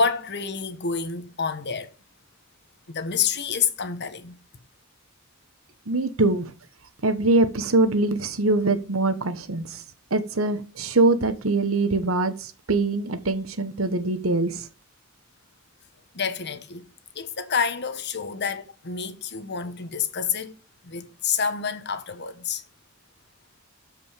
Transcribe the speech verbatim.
what really going on there. The mystery is compelling. Me too. Every episode leaves you with more questions. It's a show that really rewards paying attention to the details. Definitely. It's the kind of show that make you want to discuss it with someone afterwards.